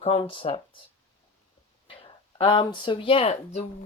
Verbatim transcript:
concept. Um, so yeah, the